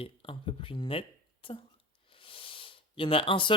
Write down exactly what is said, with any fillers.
un peu plus net. Il y en a un seul